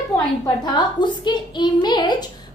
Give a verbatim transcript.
point पर था उसके इमेज